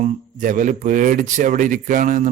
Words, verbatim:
ജബൽ പേടിച്ച് അവിടെ ഇരിക്കുകയാണ്